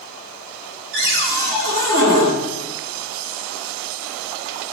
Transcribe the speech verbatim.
(no speech)